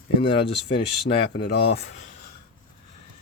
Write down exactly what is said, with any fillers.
and then I just finished snapping it off.